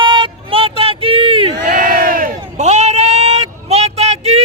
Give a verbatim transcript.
भारत माता की